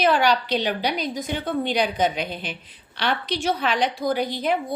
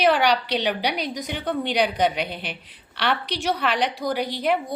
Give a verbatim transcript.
और आपके loved one एक दूसरे को मिरर कर रहे हैं। आपकी जो हालत हो रही है वो